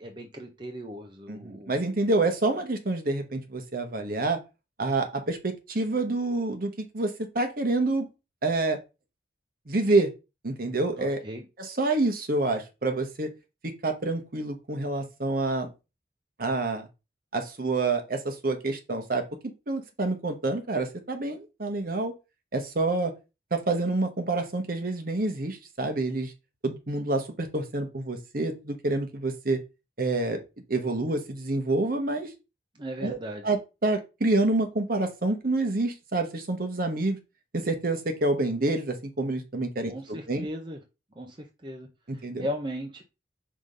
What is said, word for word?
é bem criterioso Uhum. o Mas entendeu, é só uma questão de de repente você avaliar a a perspectiva do do que que você tá querendo, eh, viver, entendeu? É Ok. é só isso eu acho, pra você ficar tranquilo com relação a a a sua essa sua questão, sabe. Porque pelo que você tá me contando, cara, você tá bem, tá legal, é só tá fazendo uma comparação que às vezes nem existe, sabe. Eles todo mundo lá super torcendo por você, tudo querendo que você, eh, evolua, se desenvolva, mas, É né, verdade. tá tá criando uma comparação que não existe, sabe. Vocês são todos amigos, tenho certeza que você quer o bem deles, assim como eles também querem o Com seu bem. certeza, com certeza. Entendeu? Realmente.